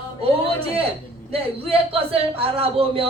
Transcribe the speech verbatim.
오직 내 위의 것을 바라보며